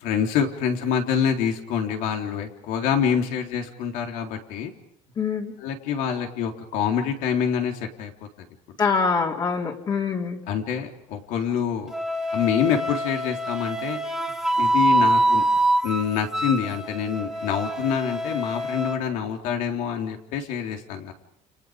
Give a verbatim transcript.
Friends, friends మధ్యలనే తీసుకోండి. వాళ్ళు ఎక్కువగా మీమ్స్ షేర్ చేసుకుంటారు గాబట్టి, హ్మ్. వాళ్ళకి, వాళ్ళకి ఒక కామెడీ టైమింగ్ అనేది సెట్ అయిపోతదిప్పుడు. ఆ! అవును. హ్మ్. అంటే ఒకళ్ళు ఆ మీమ్ ఎప్పుడు షేర్ చేస్తామంటే, ఇది నాకు నచ్చింది. అంటే నేను నవ్వుతున్నానంటే, మా ఫ్రెండ్ గూడా నవ్వుతాడేమో అని జెప్పే షేర్ చేస్తాం గదా!